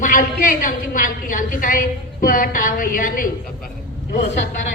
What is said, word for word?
मालकी आहे आमची मालकी, आमची काय पट याने हो सातबारा